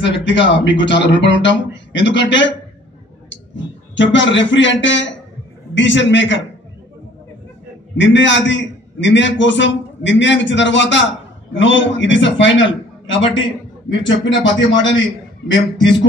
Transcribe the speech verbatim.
వ్యక్తిగా మీకు చాలా రుణపడి ఉంటాము. ఎందుకంటే చెప్పారు రెఫరీ అంటే డిసిషన్ మేకర్, నిర్ణయాది నిర్ణయం కోసం నిర్ణయం ఇచ్చిన తర్వాత no it is a final. కాబట్టి మీరు చెప్పిన ప్రతి మాటని మేము తీసుకు